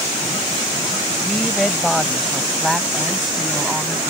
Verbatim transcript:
Three red bodies with black and steel on the